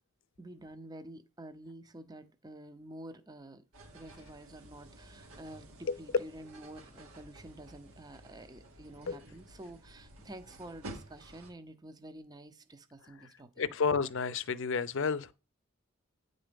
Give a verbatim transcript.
be done very early so that uh, more uh, reservoirs are not uh, depleted and more uh, pollution doesn't uh, uh, you know happen. So thanks for discussion, and it was very nice discussing this topic It with you. was nice with you as well.